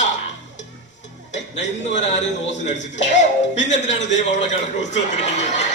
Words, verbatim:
ഞാൻ ഇന്ന് വരെ ആരെയും ഓസിന് അടിച്ചിട്ടില്ല. പിന്നെന്തിനാണ് ദൈവം അവളെ കണക്ക്